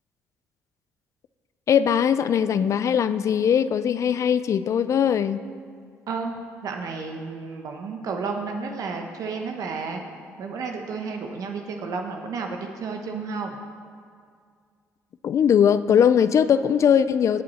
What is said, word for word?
Ê bà ơi, dạo này rảnh bà hay làm gì ấy, có gì hay hay chỉ tôi với. Ờ, dạo này bóng cầu lông đang rất là trend đó bà. Mấy bữa nay tụi tôi hay rủ nhau đi chơi cầu lông, là bữa nào bà đi chơi chung không? Cũng được, cầu lông ngày trước tôi cũng chơi nhiều